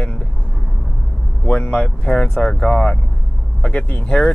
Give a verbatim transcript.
And when my parents are gone, I'll get the inheritance